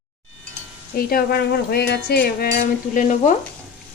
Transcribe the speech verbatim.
এইটা আবার আমার হয়ে গেছে, এবার আমি তুলে নেব।